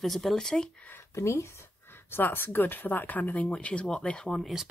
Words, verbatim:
visibility beneath. So that's good for that kind of thing, which is what this one is